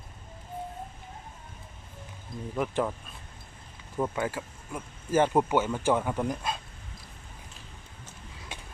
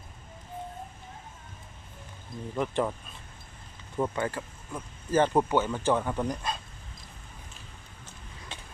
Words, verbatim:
มีรถจอดทั่วไปครับรถญาติผู้ป่วยมาจอดครับตอนนี้